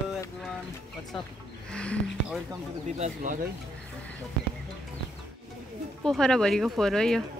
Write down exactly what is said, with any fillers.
Hello everyone, what's up? Welcome to the Deepa's vlog. पोखरा भरिको फोहोर हो यो